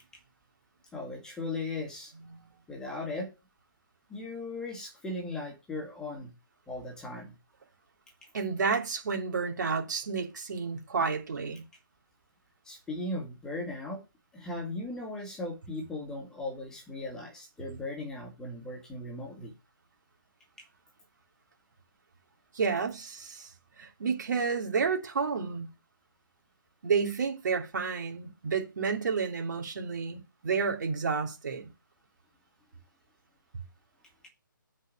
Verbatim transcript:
Oh, it truly is. Without it, you risk feeling like you're on all the time. And that's when burnt out sneaks in quietly. Speaking of burnout, have you noticed how people don't always realize they're burning out when working remotely? Yes, because they're at home. They think they're fine, but mentally and emotionally, they're exhausted.